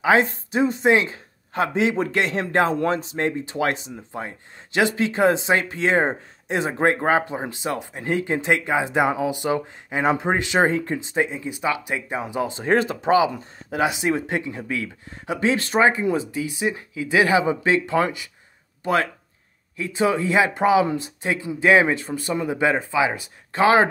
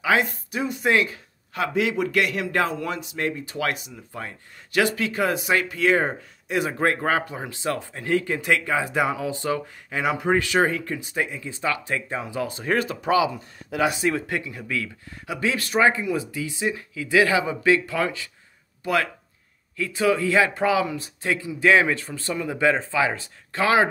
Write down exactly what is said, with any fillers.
I do think Khabib would get him down once, maybe twice in the fight. Just because Saint Pierre is a great grappler himself, and he can take guys down also, and I'm pretty sure he can stay, he can stop takedowns also. Here's the problem that I see with picking Khabib. Khabib's striking was decent. He did have a big punch, but he took he had problems taking damage from some of the better fighters. Conor